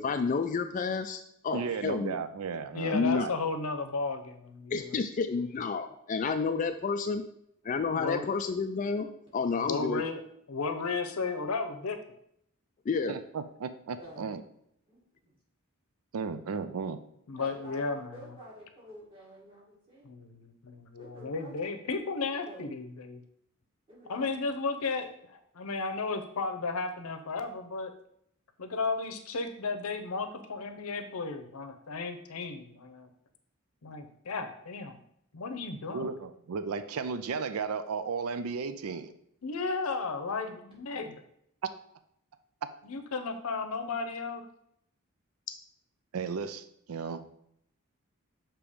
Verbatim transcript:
if I know your past, oh yeah, hell no doubt. Yeah, yeah, no. That's a whole nother ballgame. No, and I know that person, and I know how what, that person gets down. Oh no, I'm what Ren, what Ren say? Oh, that was different. Yeah. mm, mm, mm. But yeah, man. They, they, people nasty these days. I mean, just look at. I mean, I know it's probably been happening forever, but look at all these chicks that date multiple N B A players on the same team. Like, God damn, what are you doing? Look like Kendall Jenner got an all N B A team. Yeah, like, Nick, you couldn't have found nobody else. Hey, listen, you know,